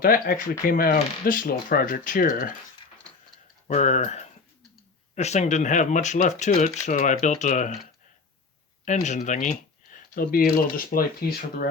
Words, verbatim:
that actually came out of this little project here, where this thing didn't have much left to it, so I built a engine thingy. There'll be a little display piece for the